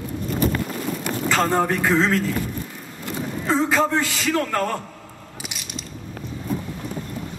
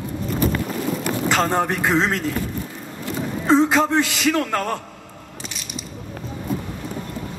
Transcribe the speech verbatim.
たなびく海に浮かぶ火の縄。